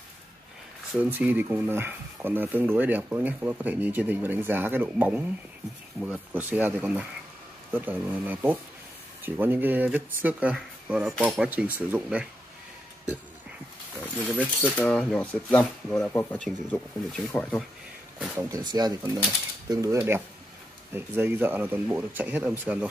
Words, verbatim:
Sơn xi thì còn còn tương đối đẹp thôi nhé. Các bác có thể nhìn trên hình và đánh giá cái độ bóng mượt của xe thì còn là rất là, là tốt. Chỉ có những cái vết xước do đã qua quá trình sử dụng đây. Đấy, những cái vết xước nhỏ xước răm do đã qua quá trình sử dụng không thể tránh khỏi thôi. Còn tổng thể xe thì còn là tương đối là đẹp. Đấy, dây dợ là toàn bộ được chạy hết âm sườn rồi.